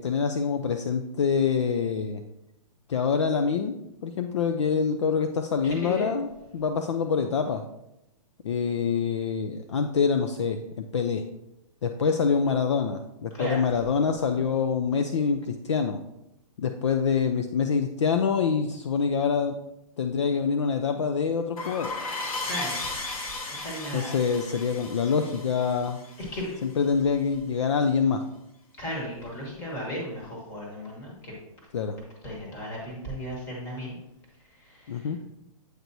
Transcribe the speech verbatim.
tener así como presente que ahora la Min, por ejemplo, que es el cabro que está saliendo ahora, va pasando por etapas. Eh, antes era, no sé, en Pelé. Después salió un Maradona. Después de Maradona salió un Messi y un Cristiano. Después de Messi y Cristiano, y se supone que ahora tendría que venir una etapa de otros jugadores. Entonces sería la lógica. Es que siempre tendría que llegar a alguien más. Claro, y por lógica va a haber un mejor jugador del mundo, que claro, tiene toda la pinta que va a ser Lamine. Uh-huh.